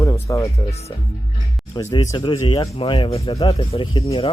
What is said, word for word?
Будемо ставити ось це. Ось дивіться, друзі, як має виглядати перехідні рамки.